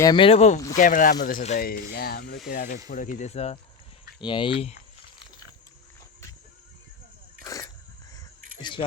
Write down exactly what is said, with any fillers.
यहाँ मेरो पो क्यामेरा राम्रो रहेछ त यहाँ हाम्रो केटाले फोटो खिचेछ यही